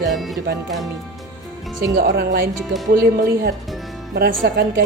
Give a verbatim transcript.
dalam kehidupan kami, sehingga orang lain juga boleh melihat, merasakan